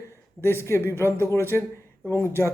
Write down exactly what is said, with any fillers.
দেশকে বিভ্রান্ত করেছেন এবং